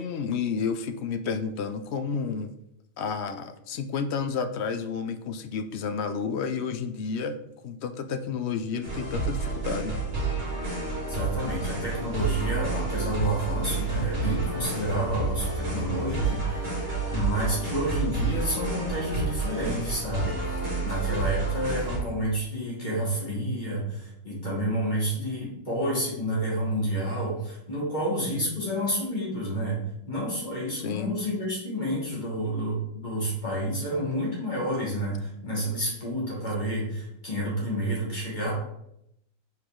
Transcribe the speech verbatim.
Hum, E eu fico me perguntando como há cinquenta anos atrás o homem conseguiu pisar na Lua e hoje em dia, com tanta tecnologia, ele tem tanta dificuldade. Exatamente, a tecnologia, apesar do avanço é, bem considerável, o avanço tecnológico, mas que hoje em dia são contextos diferentes, sabe? Naquela época eram momentos de Guerra Fria e também momentos de pós-Segunda Guerra Mundial, no qual os riscos eram assumidos, né? Não só isso, como os Sim, investimentos do- do- dos países eram muito maiores, né? Nessa disputa para ver quem era o primeiro que chegava